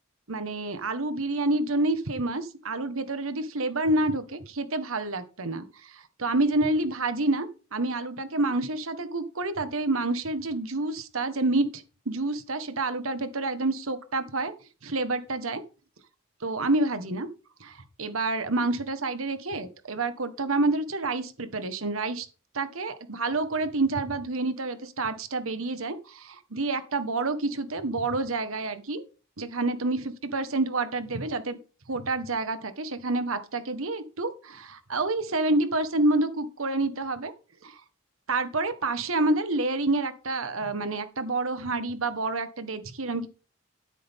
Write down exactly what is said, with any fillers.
মানে আলু বিরিয়ানির জন্যই ফেমাস। আলুর ভেতরে যদি ফ্লেভার না ঢোকে খেতে ভাল লাগবে না। তো আমি জেনারেলি ভাজি না, আমি আলুটাকে মাংসের সাথে কুক করি, তাতে ওই মাংসের যে জুসটা, যে মিট জুসটা, সেটা আলুটার ভেতরে একদম সোকড আপ হয়, ফ্লেভারটা যায়। তো আমি ভাজি না। এবার মাংসটা সাইডে রেখে এবার করতে হবে আমাদের হচ্ছে রাইস প্রিপারেশন। রাইসটাকে ভালো করে তিন চারবার ধুয়ে নিতে হবে যাতে স্টার্চটা বেরিয়ে যায়। দিয়ে একটা বড় কিছুতে, বড় জায়গায় আর কি, যেখানে তুমি ফিফটি পার্সেন্ট ওয়াটার দেবে যাতে ফোটার জায়গা থাকে, সেখানে ভাতটাকে দিয়ে একটু ওই সেভেন্টি পার্সেন্ট মতো কুক করে নিতে হবে। তারপরে পাশে আমাদের লেয়ারিং এর একটা মানে একটা বড় হাঁড়ি বা বড় একটা ডেচকি এরকম